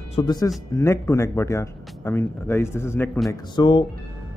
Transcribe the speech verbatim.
So this is neck to neck, but yeah, I mean guys, this is neck to neck. So